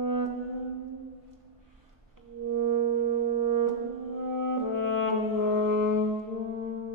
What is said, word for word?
(no speech)